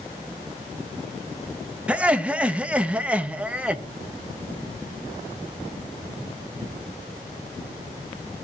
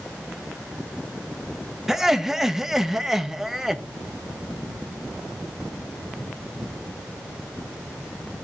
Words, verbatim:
(no speech)